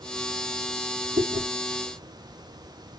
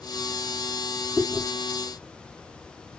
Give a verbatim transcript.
(no speech)